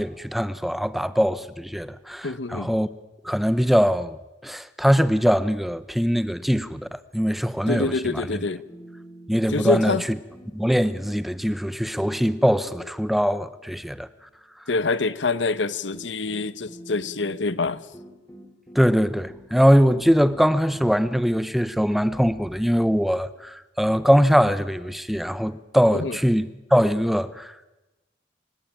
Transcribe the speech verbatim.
去探索，然后打 boss 这些的，然后可能比较，它是比较那个拼那个技术的，因为是魂类游戏嘛，对对对，你得不断的去磨练你自己的技术，去熟悉 boss 的出招这些的。对，还得看那个时机这这些，对吧？对对对，然后我记得刚开始玩这个游戏的时候蛮痛苦的，因为我呃刚下了这个游戏，然后到去到一个。